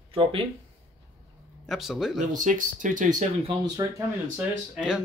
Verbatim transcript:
drop in. Absolutely. Level six, two two seven Coleman Street. Come in and see us. And yeah.